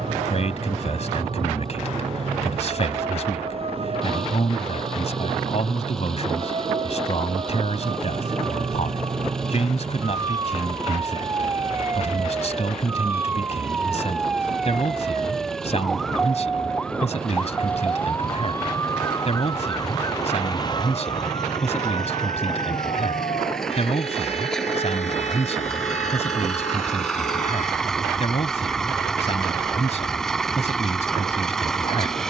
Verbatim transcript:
prayed, confessed, and communicated that his faith was weak, and he owned that, in spite of all his devotions, the strong terrors of death were upon him. James could not be king infinitely, but he must still continue to be king in somewhat. Their old theory, sound and convincing, was at least complete and coherent. Their old theory, sound and convincing, was at least complete and coherent. Their old theory, sound and convincing, was at least complete and coherent. Their old theory, sound and convincing, was at least complete and coherent.